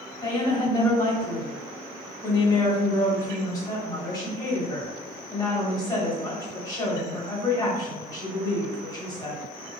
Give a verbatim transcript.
Diana had never liked Lydia. When the American girl became her stepmother, she hated her, and not only said as much, but showed in her every action that she believed what she said.